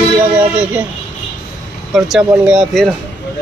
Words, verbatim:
दिया गया, देखिए पर्चा बन गया फिर।